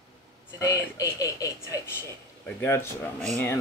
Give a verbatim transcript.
Today is eight eight eight type shit. I got you, man.